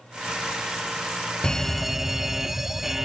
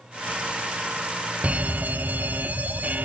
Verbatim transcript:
(no speech)